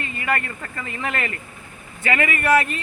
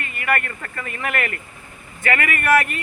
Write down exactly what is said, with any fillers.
ಈಡಾಗಿರ್ತಕ್ಕಂಥ ಹಿನ್ನೆಲೆಯಲ್ಲಿ ಜನರಿಗಾಗಿ